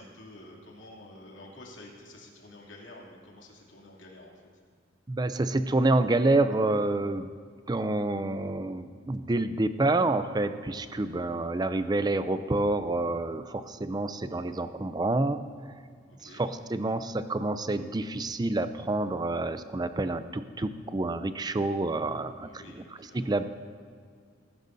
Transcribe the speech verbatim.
un peu euh, comment, euh, en quoi ça, a été- ça s'est tourné en galère, euh, comment ça s'est tourné en galère en fait. Bah, ça s'est tourné en galère, heu, dans dès le départ, en fait, puisque, ben, l'arrivée à l'aéroport, heu, forcément, c'est dans les encombrants. Ok, Forcément, ça commence à être difficile à prendre, heu, ce qu'on appelle un tuk-tuk ou un rickshaw, heu, un tri un oui, d'accord. tricycle à